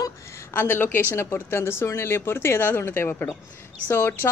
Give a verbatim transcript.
அந்த லொக்கேஷனை பொறுத்து அந்த சூழ்நிலையை பொறுத்து ஏதாவது ஒன்று தேவைப்படும். ஸோ